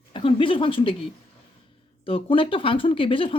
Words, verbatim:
এখন বেজের ফাংশনটা কি? তো কোন একটা ফাংশনকে বেজের